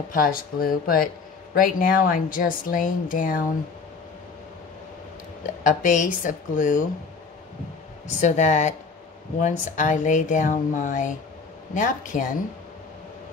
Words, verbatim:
Posh glue, but right now I'm just laying down a base of glue so that once I lay down my napkin,